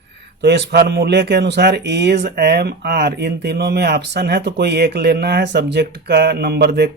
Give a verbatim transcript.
तो इस फार्मूले के अनुसार इज, एम, आर इन तीनों में ऑप्शन है तो कोई एक लेना है, सब्जेक्ट का नंबर देख